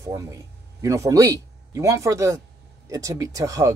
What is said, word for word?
uniformly. Uniformly. You want for the it to be to hug